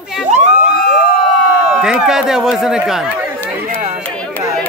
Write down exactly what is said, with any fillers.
Thank God that wasn't a gun.